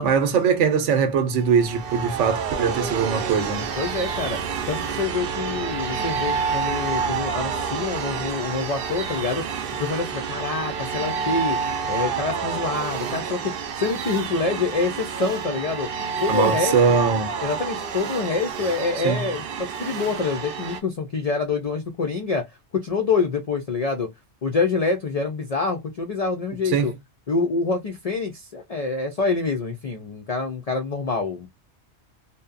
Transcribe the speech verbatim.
Mas eu não sabia que ainda assim era reproduzido isso, tipo, de fato, poderia ter sido alguma coisa, né? Pois é, cara. Tanto que você vê que você vê que quando, quando anuncia um novo, um novo ator, tá ligado? O pessoal fica, caraca, sei lá o que, é, o cara tá zoado, o cara tá... Sendo que o Heath Ledger é exceção, tá ligado? Todo a maldição. Resto, exatamente, todo o resto é, é, é tá tipo de boa, tá ligado? O Jack Nicholson, que já era doido antes do Coringa, continuou doido depois, tá ligado? O Jared Leto já era um bizarro, continuou bizarro do mesmo jeito. Sim. O, o Joaquin Phoenix é, é só ele mesmo, enfim, um cara, um cara normal.